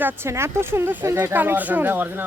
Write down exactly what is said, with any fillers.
যাচ্ছেন এত সুন্দর সুন্দর কালেকশন।